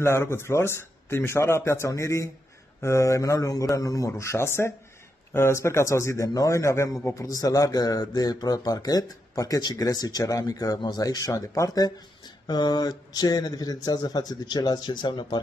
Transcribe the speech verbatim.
La Rocket Floors, Timișoara, Piața Unirii, Emanuel Ungureanu numărul șase. Sper că ați auzit de noi. Noi avem o produsă largă de parchet, parchet și grese, ceramică, mozaic și așa mai departe. Ce ne diferențiază față de ceilalți ce înseamnă parchet?